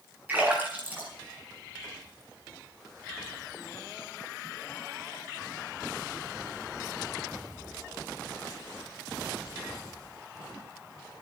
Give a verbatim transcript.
(no speech)